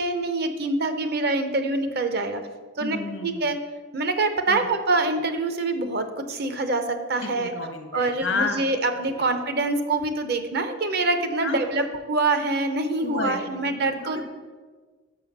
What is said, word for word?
नहीं यकीन था कि मेरा इंटरव्यू निकल जाएगा। तो उन्होंने कहा, "ठीक है।" हुँ। मैंने कहा, "पता है पापा इंटरव्यू से भी बहुत कुछ सीखा जा सकता है सीखने को मिलता है। और हाँ, मुझे अपने कॉन्फिडेंस को भी तो देखना है कि मेरा कितना हाँ, डेवलप हुआ है, नहीं हुआ हुआ है है। कि नहीं। मैं डर तो"